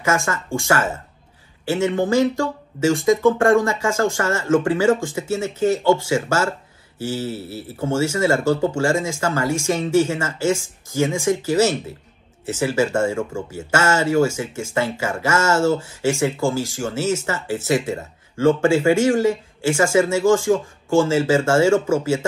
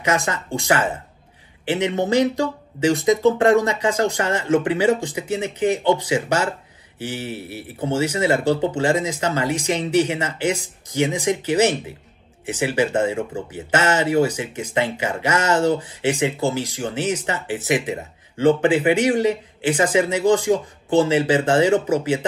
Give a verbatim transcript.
casa usada. En el momento de usted comprar una casa usada, lo primero que usted tiene que observar, y, y, y como dicen en el argot popular en esta malicia indígena, es quién es el que vende. ¿Es el verdadero propietario? ¿Es el que está encargado? ¿Es el comisionista? Etcétera. Lo preferible es hacer negocio con el verdadero propietario.